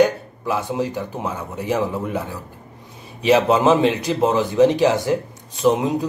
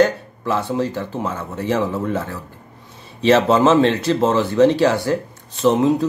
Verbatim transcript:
প্লাসমদি তার তো মারা পড়ে ইয়ান আল্লাহ বললা রে হতে ইয়া বর্মা মিলিটারি বড় জীবানী কে আছে সৌমিন